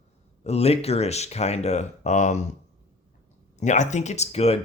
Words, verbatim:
licorice kinda, um, yeah, I think it's good